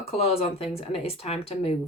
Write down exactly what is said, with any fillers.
clothes on things and it is time to move.